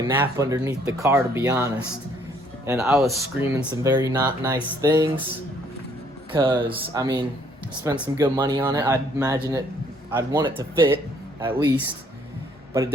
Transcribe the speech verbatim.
nap underneath the car, to be honest, and I was screaming some very not nice things because, I mean, spent some good money on it. I'd imagine it, I'd want it to fit at least.